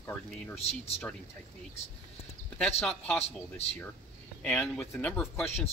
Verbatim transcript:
gardening or seed starting techniques. But that's not possible this year. And with the number of questions